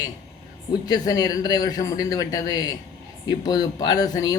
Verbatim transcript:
உச்ச சனி இரண்டரை வருஷம் முடிந்து விட்டது. இப்போது பாத சனியும்